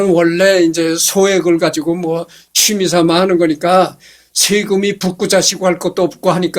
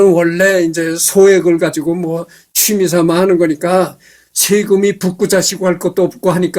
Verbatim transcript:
원래 이제 소액을 가지고 뭐 취미 삼아 하는 거니까 세금이 붓고 자시고 할 것도 없고 하니까